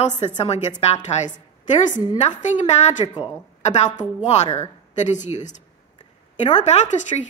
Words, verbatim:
else that someone gets baptized, there's nothing magical about the water that is used. In our baptistry